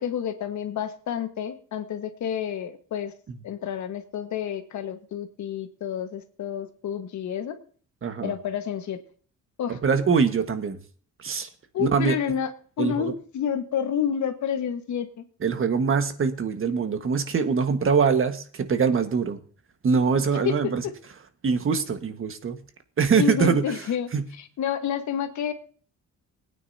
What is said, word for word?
que jugué también bastante antes de que pues entraran estos de Call of Duty, todos estos P U B G y eso, era Ajá. Operación siete. Uf, Operación- Uy, yo también. No, uf, a mí pero era una, el una juego, adicción terrible Operación siete. el juego más pay to win del mundo. ¿Cómo es que uno compra balas que pegan más duro? No, eso, eso me parece injusto, injusto. No, no. Injustísimo. No, lástima que